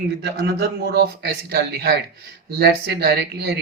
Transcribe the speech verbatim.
with the another mode of acetaldehyde. Let's say directly I